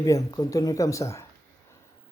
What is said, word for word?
Bien, continuez comme ça.